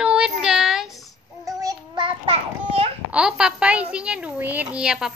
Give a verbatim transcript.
Duit guys. Duit bapaknya. Oh papa isinya duit. Iya papa.